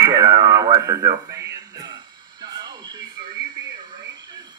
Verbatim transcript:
Shit, I don't know what to do.